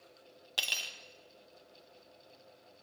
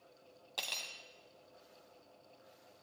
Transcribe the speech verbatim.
(no speech)